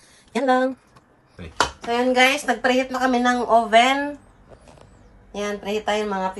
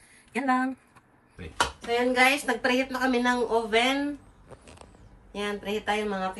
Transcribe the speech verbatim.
Yan lang. Okay. So yan guys, nag-preheat na kami ng oven. Yan, preheat tayo mga